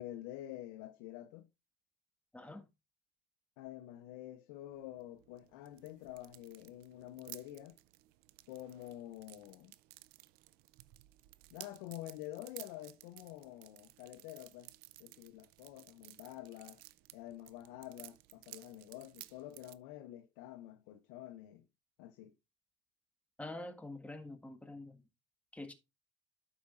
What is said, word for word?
nivel de bachillerato. Ajá. Además de eso, pues antes trabajé en una mueblería como, nada, como vendedor y a la vez como caletero, pues, recibir las cosas, montarlas, y además bajarlas, pasarlas al negocio, todo lo que era muebles, camas, colchones, así. Ah, comprendo, comprendo. Qué ch-